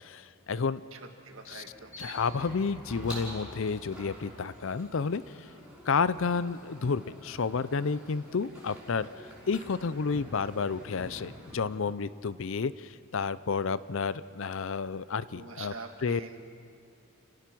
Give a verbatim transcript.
এখন সত্যি কথা একদম। স্বাভাবিক জীবনের মধ্যে যদি আপনি তাকান তাহলে কার গান ধরবেন? সবার গানেই কিন্তু আপনার এই কথাগুলোই বারবার উঠে আসে। জন্ম, মৃত্যু, বিয়ে, তারপর আপনার আ আর কি আ ভালোবাসা, প্রেম প্রেম।